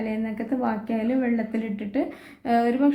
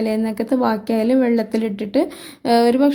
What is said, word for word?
തലേന്നൊക്കത്തെ ബാക്കിയായാലും വെള്ളത്തിലിട്ടിട്ട് ഒരു